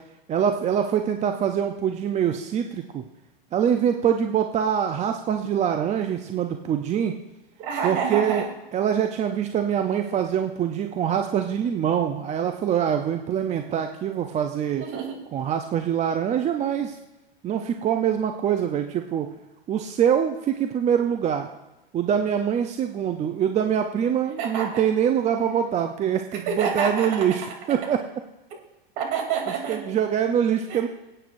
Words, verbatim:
ela, ela foi tentar fazer um pudim meio cítrico, ela inventou de botar raspas de laranja em cima do pudim, porque ela já tinha visto a minha mãe fazer um pudim com raspas de limão. Aí ela falou, ah, eu vou implementar aqui, vou fazer com raspas de laranja, mas não ficou a mesma coisa, velho. Tipo, o seu fica em primeiro lugar, o da minha mãe em segundo, e o da minha prima não tem nem lugar pra botar, porque esse tem que botar no lixo. Tem que jogar no lixo, porque